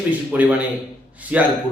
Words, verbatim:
বেশি পরিমাণে শেয়ার করুন।